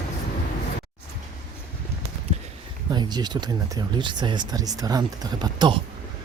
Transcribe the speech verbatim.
No i gdzieś tutaj na tej uliczce jest ta restaurant, to chyba to